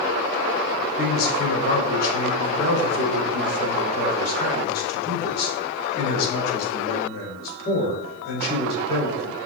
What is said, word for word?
These can accomplish making relatively infrequent weather travels to do this, inasmuch as the young man was poor and she was pregnant.